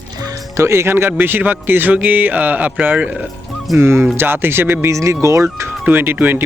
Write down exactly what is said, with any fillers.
তো এখানকার বেশিরভাগ কৃষকই আপনার জাত হিসেবে বিজলি গোল্ড টোয়েন্টি টোয়েন্টি